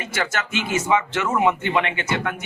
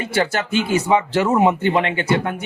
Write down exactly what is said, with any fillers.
चर्चा थी कि इस बार जरूर मंत्री बनेंगे चेतन जी।